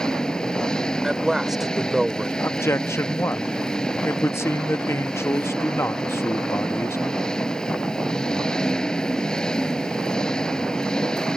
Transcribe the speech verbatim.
At last the bell rang. Objection one. It would seem that angels do not assume bodies.